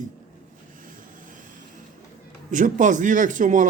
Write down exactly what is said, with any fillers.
Je passe directement à la